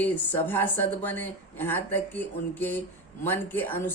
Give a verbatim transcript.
सभासद बने, यहाँ तक कि उनके मन के अनुसार